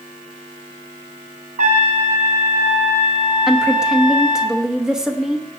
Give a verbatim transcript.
And pretending to believe this of me?